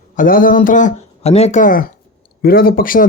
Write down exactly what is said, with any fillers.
ಅದಾದ ನಂತರ ಅನೇಕ ವಿರೋಧ ಪಕ್ಷದ